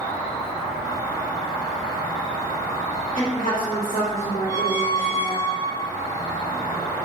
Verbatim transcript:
And perhaps I'm suffering from like